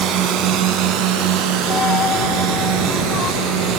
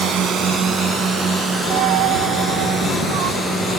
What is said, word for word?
(no speech)